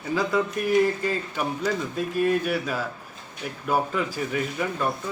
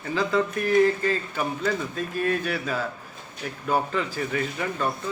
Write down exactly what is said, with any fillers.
એમના તરફથી એક કંપ્લેન હતી કે જે એક ડૉક્ટર છે, રેસિડન્ટ ડૉક્ટર